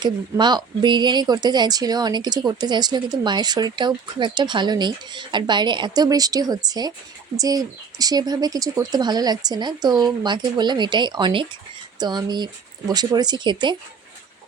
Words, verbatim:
তো মা বিরিয়ানি করতে চাইছিল, অনেক কিছু করতে চাইছিল, কিন্তু মায়ের শরীরটাও খুব একটা ভালো নেই। আর বাইরে এত বৃষ্টি হচ্ছে যে সেভাবে কিছু করতে ভালো লাগছে না। তো মাকে বললাম এটাই অনেক। তো আমি বসে পড়েছি খেতে।